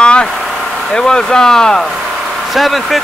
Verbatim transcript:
It was uh, seven fifty.